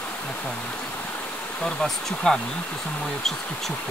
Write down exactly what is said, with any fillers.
na koniec. Torba z ciuchami, to są moje wszystkie ciuchy.